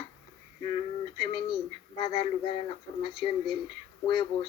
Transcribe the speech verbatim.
mmm, femenina, va a dar lugar a la formación del huevo